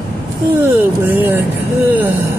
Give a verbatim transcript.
Oh, man.